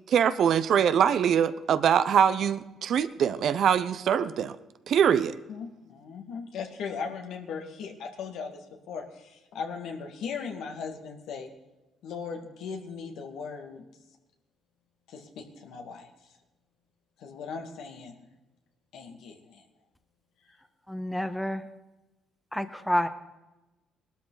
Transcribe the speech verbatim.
careful and tread lightly about how you treat them and how you serve them, period. Mm-hmm. That's true. I remember, he- I told y'all this before. I remember hearing my husband say, Lord, give me the words to speak to my wife. Because what I'm saying ain't getting it. I'll never, I cry.